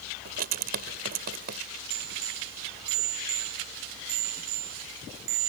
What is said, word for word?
(no speech)